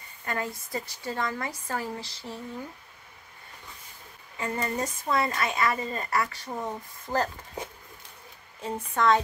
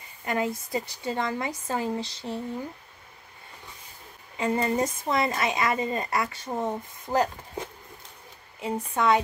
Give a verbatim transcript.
and I stitched it on my sewing machine. And then this one, I added an actual flip inside